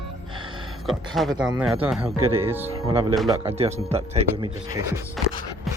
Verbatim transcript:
I've got a cover down there. I don't know how good it is. We'll have a little look. I do have some duct tape with me just in case it's